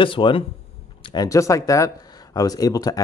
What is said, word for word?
this one, and just like that, I was able to add